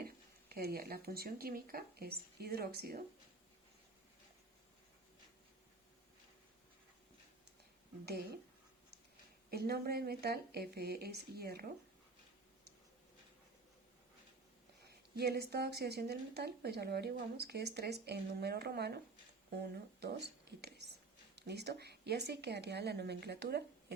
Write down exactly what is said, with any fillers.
quedaría la función química es hidróxido de, el nombre del metal Fe es hierro, y el estado de oxidación del metal, pues ya lo averiguamos, que es tres en número romano, uno, dos y tres. ¿Listo? Y así quedaría la nomenclatura